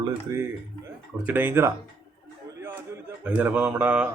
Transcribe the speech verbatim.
ഇത്തിരി കുറച്ച് ഡേഞ്ചറാണ്. അത് ചിലപ്പോൾ നമ്മുടെ